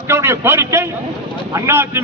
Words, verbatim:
கோரிக்கை அண்ணா